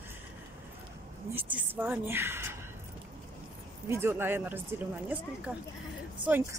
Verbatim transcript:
вместе с вами. Видео, наверное, разделю на несколько. Сонька